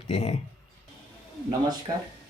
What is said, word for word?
हैं। नमस्कार।